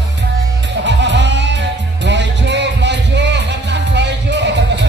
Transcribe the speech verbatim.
ปล่อยโชว์ปล่อยโชว์กำนันปล่อยโชว์